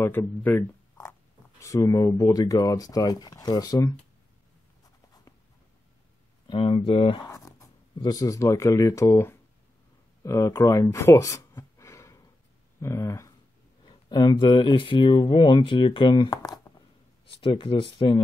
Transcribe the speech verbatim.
like a big sumo bodyguard type person. And uh, this is like a little uh, crime boss. uh, and uh, if you want, you can stick this thing